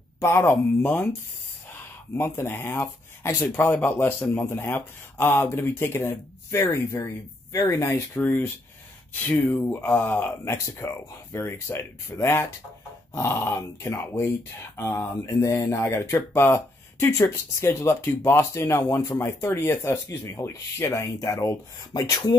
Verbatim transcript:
about a month, month and a half. Actually, probably about less than a month and a half. Uh, I'm going to be taking a very, very, very nice cruise to uh, Mexico. Very excited for that. Um, cannot wait. Um, and then I got a trip, uh, two trips scheduled up to Boston. Uh, one for my thirtieth. Uh, excuse me. Holy shit, I ain't that old. My twentieth.